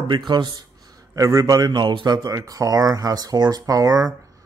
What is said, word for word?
because everybody knows that a car has horsepower